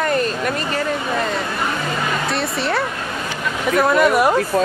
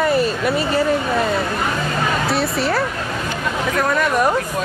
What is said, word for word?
Let me get it then. Do you see it? Is it one of those?